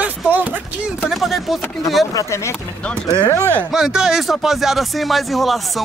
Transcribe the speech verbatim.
Estou aqui, não tô nem pagando imposto aqui no dinheiro. Pra Temec, McDonald's? É, ué. Mano, então é isso, rapaziada. Sem mais enrolação.